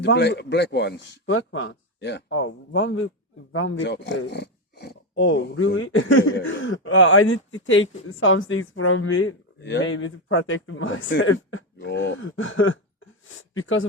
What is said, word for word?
The black, black ones. Black ones. Yeah. Oh, one with one with. So, uh, oh, really? Yeah, yeah, yeah. uh, I need to take some things from me, yeah. maybe to protect myself. Oh. Because of